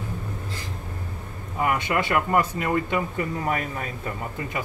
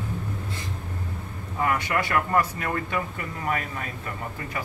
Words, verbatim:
Așa, și acum să ne uităm când nu mai înaintăm. Atunci